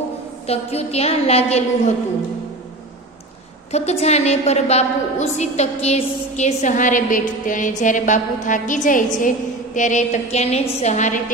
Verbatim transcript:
તકિયું ત્યાં લાગેલું હતું। થક જાને પર બાપુ ઉસી તકિયે કે સહારે બેઠતે। જ્યારે બાપુ થાકી જાય છે ત્યારે તકિયાને સહારે